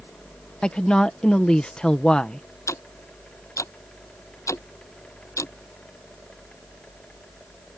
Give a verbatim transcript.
I could not in the least tell why.